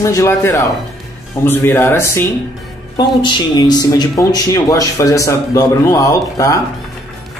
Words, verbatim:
de lateral. Vamos virar assim, pontinha em cima de pontinha. Eu gosto de fazer essa dobra no alto, tá?